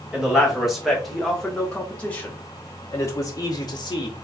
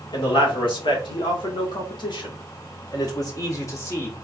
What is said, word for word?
In the latter respect he offered no competition, and it was easy to see